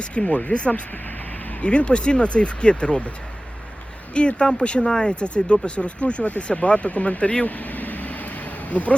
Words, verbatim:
мові. Він сам... І він постійно цей вкид робить. І там починається цей допис розкручуватися, багато коментарів. Ну просто